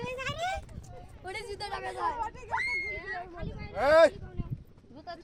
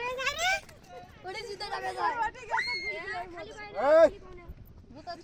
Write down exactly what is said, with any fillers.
ওরে জুতো টাকা যায় এই